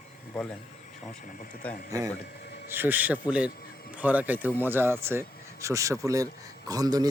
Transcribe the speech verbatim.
বলেন, সমস্যা না, বলতে তাই। হ্যাঁ, সর্ষে ফুলের ভরা খাইতেও মজা আছে, সর্ষে ফুলের গন্ধ